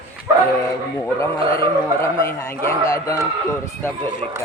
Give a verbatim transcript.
मोहरम ಅದ ರೀ. ಮೊಹರಮ್ ಹೆಂಗೆ ಹೆಂಗೆ ಆಯ್ತು ಅಂತ ತೋರಿಸ್ತಾ ಬರ್ರಿ.